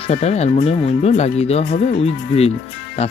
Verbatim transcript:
Shutter aluminium window লাগিয়ে দেওয়া হবে উইথ গ্রিল।